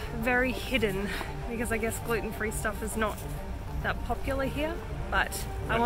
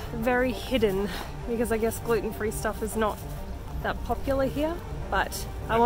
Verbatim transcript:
very hidden because I guess gluten-free stuff is not that popular here, but I want